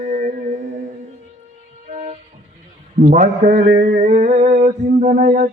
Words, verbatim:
மக்களே சிந்தனைய